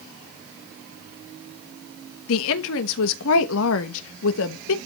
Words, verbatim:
The entrance was quite large, with a big